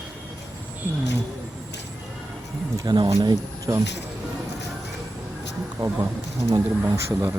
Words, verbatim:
এখানে অনেকজন কবা আমাদের বংশধর।